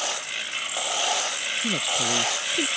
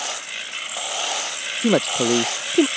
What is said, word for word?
Too much police. Too